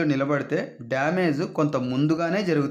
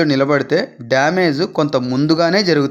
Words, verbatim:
నిలబడితే డ్యామేజ్ కొంత ముందుగానే జరుగుతుంది.